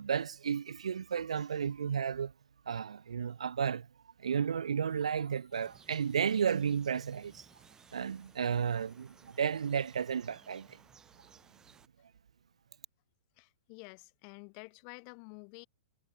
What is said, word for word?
Once if, if you, for example, if you have uh, you know a bird, you know you don't like that bird, and then you are being pressurized, and uh, then that doesn't work, I think. Yes, and that's why the movie